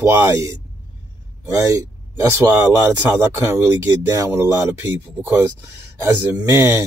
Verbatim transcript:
quiet, right? That's why a lot of times I couldn't really get down with a lot of people, because as a man,